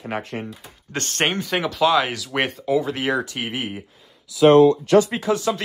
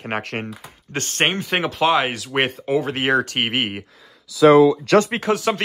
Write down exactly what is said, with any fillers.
connection. The same thing applies with over-the-air T V. So just because something